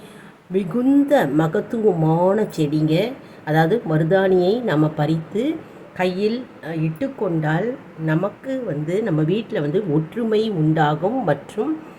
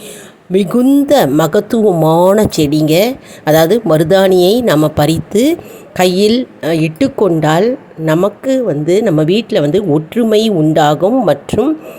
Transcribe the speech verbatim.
மிகுந்த மகத்துவமான செடிங்க. அதாவது மருதாணியை நம்ம பறித்து கையில் இட்டுக்கொண்டால் நமக்கு வந்து நம்ம வீட்டில் வந்து ஒற்றுமை உண்டாகும் மற்றும்